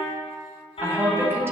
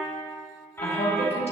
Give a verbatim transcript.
I hope it continues.